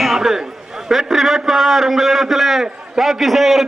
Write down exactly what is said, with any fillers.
வெற்றி வேட்பாளர் உங்களிடத்தில் வாக்கு சேகரித்து